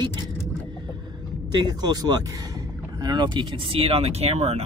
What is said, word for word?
Take a close look. I don't know if you can see it on the camera or not.